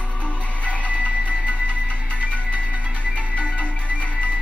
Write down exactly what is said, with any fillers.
(no speech)